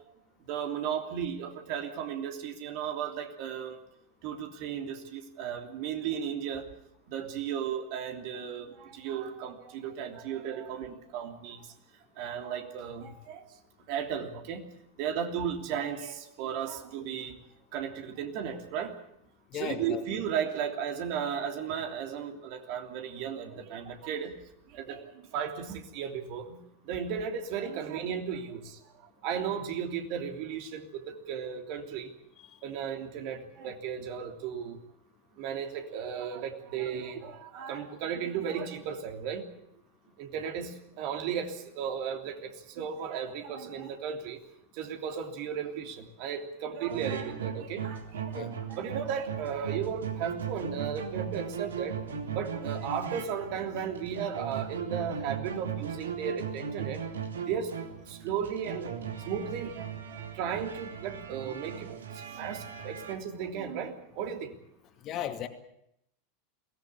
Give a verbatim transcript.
the monopoly of a telecom industries. You know about like uh, two to three industries, uh, mainly in India, the Geo and uh, Geo, com- Geo, tel- Geo telecom in- companies, and like um, Airtel. Okay, they are the two giants for us to be connected with internet, right? So Yeah, you you exactly. feel like like as an uh, as in my as I'm like I'm very young at the time, a kid at the five to six year before, the internet is very convenient to use. I know Geo gave the revolution to the uh, country an uh, internet package or to manage like uh, like they come connect into very cheaper side, right? Internet is uh, only ex- uh, uh, like accessible for every person in the country just because of Geo revolution. I completely agree with that. Okay, yeah, but you know that uh, you won't have to uh, like, we have to accept that. But uh, after some time, when we are uh, in the habit of using their internet, they are s- slowly and smoothly trying to like uh, make it as expensive as they can, right? What do you think? Yeah, exactly.